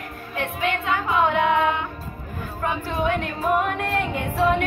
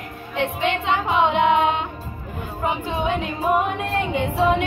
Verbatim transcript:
It's bedtime powder. From two in the morning, it's only